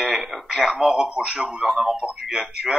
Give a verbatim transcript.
clairement reproché au gouvernement portugais actuel